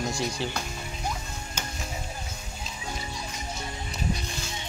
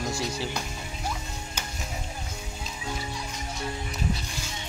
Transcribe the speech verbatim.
May sisiw.